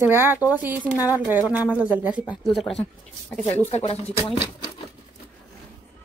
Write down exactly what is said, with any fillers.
se vea todo así sin nada alrededor, nada más los del viaje, los del corazón, para que se luzca el corazoncito bonito.